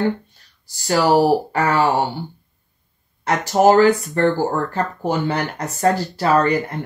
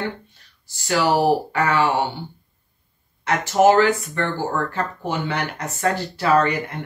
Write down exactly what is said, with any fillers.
So, um, a Taurus, Virgo, or a Capricorn man, a Sagittarian, and